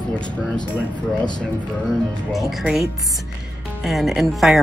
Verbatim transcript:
Experience, I think, for us and for Erin as well. It creates an environment